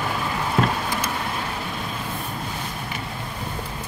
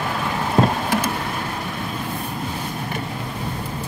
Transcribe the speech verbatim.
(no speech)